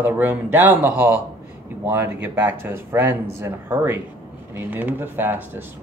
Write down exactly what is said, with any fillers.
the room and down the hall. He wanted to get back to his friends in a hurry, and he knew the fastest